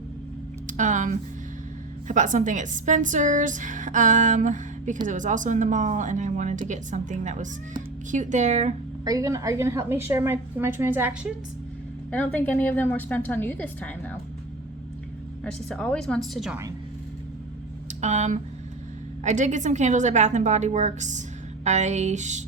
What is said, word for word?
Um, I bought something at Spencer's um, because it was also in the mall, and I wanted to get something that was cute there. Are you gonna Are you gonna help me share my my transactions? I don't think any of them were spent on you this time, though. Our sister always wants to join. Um, I did get some candles at Bath and Body Works. I sh